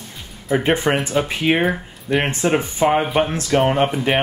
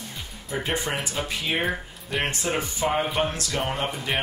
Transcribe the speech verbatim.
are different. Up here, there instead of five buttons going up and down,